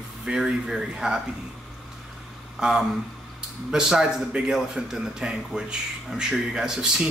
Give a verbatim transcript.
very, very happy. Um, besides the big elephant in the tank, which I'm sure you guys have seen